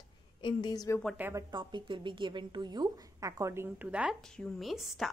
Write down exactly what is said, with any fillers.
In this way, whatever topic will be given to you, according to that you may start.